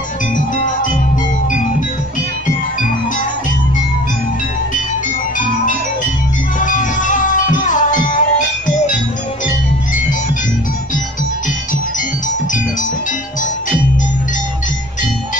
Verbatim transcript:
(no speech)